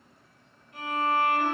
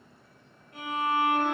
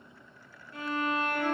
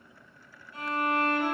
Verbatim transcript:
(no speech)